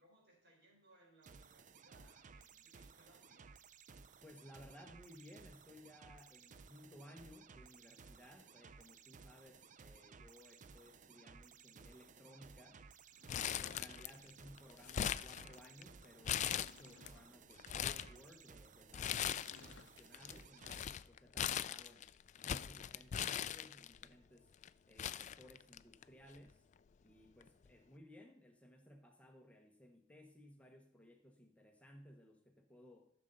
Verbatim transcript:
¿Cómo te está yendo en la universidad? Pues la verdad muy bien, estoy ya en quinto año de universidad. Eh, como tú sabes, eh, yo estoy estudiando ingeniería electrónica. En realidad es un programa de cuatro años, pero es un programa de Word, de, de tareas nacionales, entonces pues he trabajado en diferentes, en diferentes eh, sectores industriales. Y pues es muy bien, el semestre pasado realicé mi tesis, varios proyectos interesantes de los que te puedo